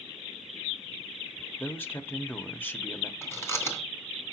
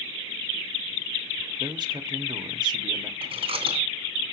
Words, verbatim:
Those kept indoors should be elected.